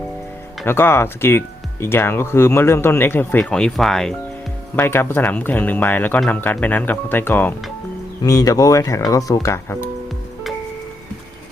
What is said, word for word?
แล้วก็สกิลอีกอย่างก็คือเมื่อเริ่มต้น Active Phase ของอีกฝ่ายใบการ์ดบนสนามคู่แข่งหนึ่งใบแล้วก็นำการ์ดใบนั้นกลับเข้าใต้กองมี Double Attack แล้วก็โซการ์ดครับ